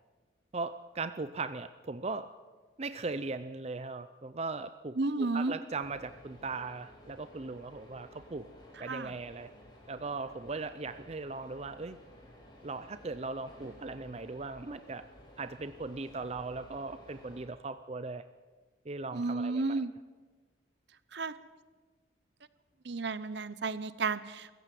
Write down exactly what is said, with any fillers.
เพราะการปลูกผักเนี่ย ผมก็ไม่เคยเรียนเลยครับ ผมก็ปลูก ปลูกผัก อือฮึ แล้วจำมาจากคุณตา แล้วก็คุณลุงครับผมว่า เขาปลูกคกัน่ยังไง ะ อะไร แล้วก็ผมก็ ย อยากที่จะลองดูว่า เฮ้ย เรา ถ้าเกิดเราลองปลูกอะไรใหม่ ๆ ดูบ้าง มันจะ อาจจะเป็นผลดีต่อเรา แล้วก็เป็นผลดีต่อครอบครัวด้วย ที่ลอองืทำอะไรใหม่ ม ๆ ค่ะ ก็มีแรงบันดาลใจในการ